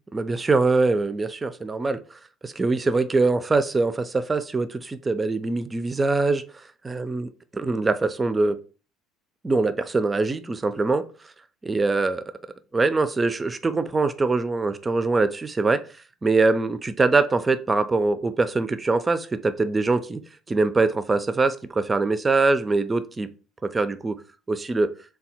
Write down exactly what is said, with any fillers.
Bah, bien sûr, ouais, ouais, heu, bien sûr, c'est normal. Parce que oui, c'est vrai qu'en face, heu, en face à face, tu vois tout de suite, heu, bah, les mimiques du visage, hem, la façon de dont la personne réagit tout simplement et heu, ouais, non, c'est je je te comprends, je te rejoins je te rejoins là-dessus, c'est vrai. Mais, hem, tu t'adaptes en fait par rapport aux aux personnes que tu as en face? Parce que tu as peut-être des gens qui qui n'aiment pas être en face à face, qui préfèrent les messages, mais d'autres qui préfèrent du coup aussi le